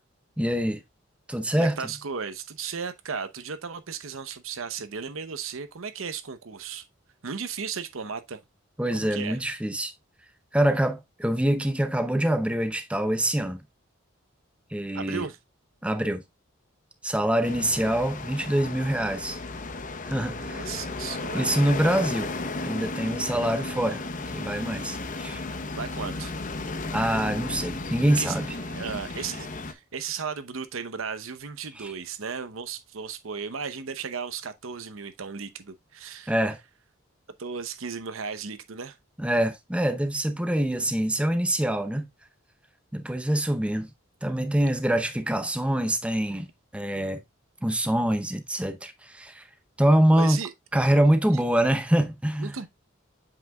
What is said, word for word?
E aí, tudo Como tá certo? as coisas? Tudo certo, cara. Outro dia eu tava pesquisando sobre o C A C D, lembrei de você. Como é que é esse concurso? Muito difícil ser diplomata. Pois Como é, que muito é? difícil. Cara, aca- eu vi aqui que acabou de abrir o edital esse ano. Abriu? E abriu. Salário inicial, vinte e dois mil reais. Nossa senhora. Isso no Brasil. Ainda tem um salário fora, que vai mais. Vai quanto? Ah, não sei. Ninguém Esse, sabe. ah, esse, esse salário bruto aí no Brasil, vinte e dois, né? Vamos, vamos supor, eu imagino que deve chegar a uns quatorze mil, então, líquido. É, quatorze, quinze mil reais líquido, né? é, é, deve ser por aí, assim. Esse é o inicial, né? Depois vai subindo. Também tem as gratificações, tem é, funções, etcétera. Então é Mas uma e, carreira muito e- boa, né? muito.